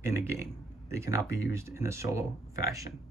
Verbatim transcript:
in a game. They cannot be used in a solo fashion.